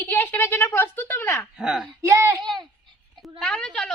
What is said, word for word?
দ্বিতীয় স্টেপের জন্য প্রস্তুত তোমরা? হ্যাঁ। তাহলে চলো।